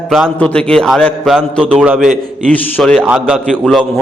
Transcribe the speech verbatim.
প্রান্ত থেকে আরেক প্রান্ত দৌড়াবে ঈশ্বরের আজ্ঞাকে উল্লঙ্ঘন